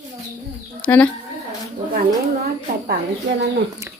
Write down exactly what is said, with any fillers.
นั่นนะป่านนี้nóใส่ปากเชื่อนั่นน่ะ